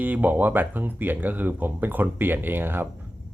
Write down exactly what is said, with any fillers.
ที่บอกว่าแบตเพิ่งเปลี่ยนก็คือผมเป็นคนเปลี่ยนเองครับ